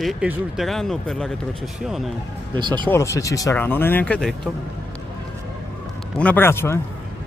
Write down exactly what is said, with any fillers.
E esulteranno per la retrocessione del Sassuolo, se ci sarà, non è neanche detto. Un abbraccio, eh?